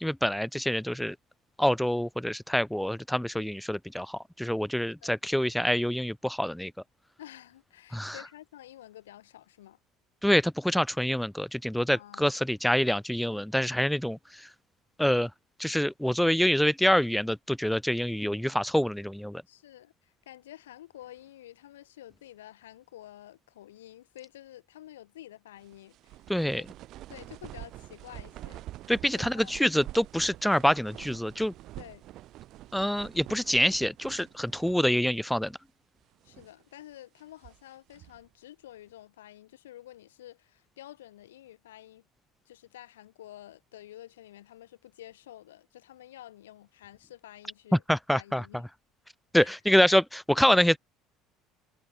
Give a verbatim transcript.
因为本来这些人都是澳洲或者是泰国，或者他们说英语说的比较好，就是我就是在 Q 一下 I U 英语不好的那个。所以他唱英文歌比较少是吗？对，他不会唱纯英文歌，就顶多在歌词里加一两句英文，但是还是那种，呃，就是我作为英语作为第二语言的都觉得这英语有语法错误的那种英文。是，感觉韩国英语他们是有自己的韩国口音，所以就是他们有自己的发音。对。对，就会比较奇怪一些。对，并且他那个句子都不是正儿八经的句子，就，嗯、呃，也不是简写，就是很突兀的一个英语放在那儿。执着于这种发音，就是如果你是标准的英语发音，就是在韩国的娱乐圈里面他们是不接受的，就他们要你用韩式发音去发音。是你给他说，我看过那些